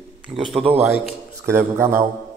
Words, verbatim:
Quem gostou dá o like, se inscreve no canal.